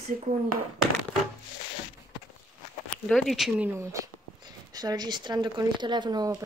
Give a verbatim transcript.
Secondo dodici minuti. Sto registrando con il telefono